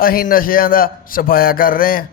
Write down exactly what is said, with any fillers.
ਅਸੀਂ ਨਸ਼ਿਆਂ ਦਾ ਸਫਾਇਆ ਕਰ ਰਹੇ ਹਾਂ।